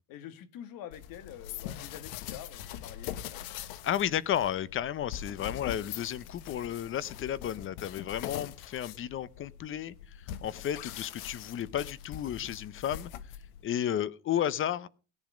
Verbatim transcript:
Et je suis toujours avec elle, euh, bah, des années plus tard, on s'est mariés. Ah oui, d'accord, euh, carrément, c'est vraiment la, le deuxième coup pour le... Là, c'était la bonne, là, t'avais vraiment fait un bilan complet, en fait, de ce que tu voulais pas du tout euh, chez une femme, et euh, au hasard,